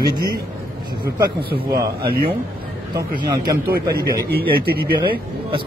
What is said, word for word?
Je lui ai dit, je ne veux pas qu'on se voie à Lyon tant que le général Camteau n'est pas libéré. Il a été libéré parce que